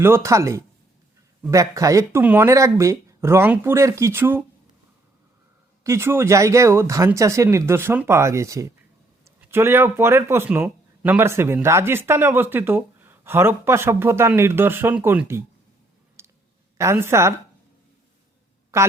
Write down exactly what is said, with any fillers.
লোথালে। ব্যাখ্যা, একটু মনে রাখবে রংপুরের কিছু কিছু জায়গায়ও ধান চাষের নিদর্শন পাওয়া গেছে। চলে যাও পরের প্রশ্ন নাম্বার সেভেন। রাজস্থানে অবস্থিত হরপ্পা সভ্যতার নিদর্শন কোনটি? অ্যান্সার